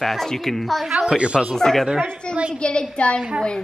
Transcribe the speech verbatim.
fast you can put your puzzles together. The person to get it done wins.